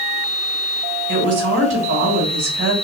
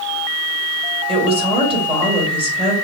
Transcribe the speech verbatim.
It was hard to follow his coach.